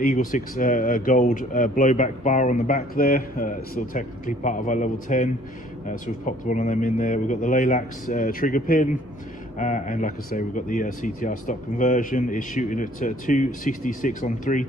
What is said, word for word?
Eagle six uh, gold uh, blowback bar on the back there, uh, still technically part of our level ten, uh, so we've popped one of them in there. We've got the Leylax uh, trigger pin, uh, and like I say, we've got the uh, C T R stock conversion. It's shooting at uh, two sixty-six on three